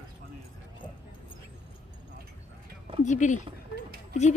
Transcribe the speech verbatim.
Иди бери. Иди бери.